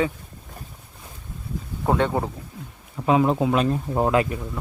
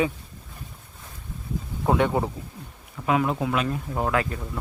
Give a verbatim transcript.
കൊണ്ടേ കൊടുക്കും. അപ്പോൾ നമ്മൾ കുമ്പളങ്ങ ലോഡാക്കിയിട്ടുണ്ട്.